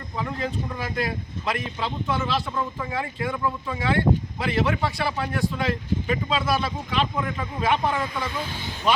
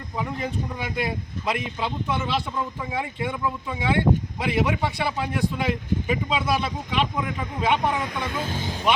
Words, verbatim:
పనులు చేయించుకుంటున్నారంటే మరి ఈ ప్రభుత్వాలు రాష్ట్ర ప్రభుత్వం కానీ కేంద్ర ప్రభుత్వం కానీ మరి ఎవరి పక్షాన పనిచేస్తున్నాయి? పెట్టుబడిదారులకు, కార్పొరేట్లకు, వ్యాపారవేత్తలకు